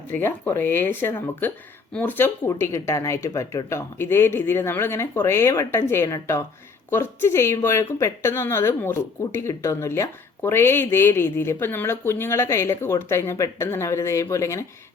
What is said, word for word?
കത്രിക കുറേശ്ശെ നമുക്ക് മൂർച്ച കൂട്ടി കിട്ടാനായിട്ട് പറ്റും കേട്ടോ. ഇതേ രീതിയിൽ നമ്മളിങ്ങനെ കുറേ വട്ടം ചെയ്യണം കേട്ടോ. കുറച്ച് ചെയ്യുമ്പോഴേക്കും പെട്ടെന്നൊന്നും അത് മൂർ കൂട്ടി കിട്ടുമൊന്നുമില്ല. കുറേ ഇതേ രീതിയിൽ ഇപ്പം നമ്മൾ കുഞ്ഞുങ്ങളെ കയ്യിലൊക്കെ കൊടുത്തു കഴിഞ്ഞാൽ പെട്ടെന്ന് തന്നെ അവർ ഇതേപോലെ ഇങ്ങനെ